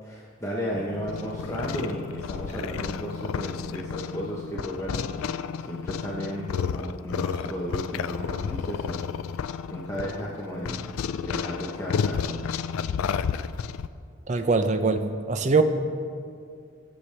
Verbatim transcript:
Dale, ahí me van mostrando y estamos hablando un poco de estas cosas que, pues, bueno, siempre salen nuevos productos, entonces nunca deja como de, de algo que hablar. Tal cual, tal cual. Ha sido